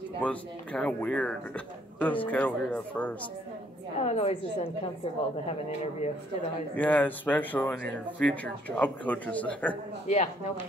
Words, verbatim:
was kind of weird. It was kind of weird at first. Oh, it always is uncomfortable to have an interview. It always yeah, especially when your future job coach is there. Yeah, no.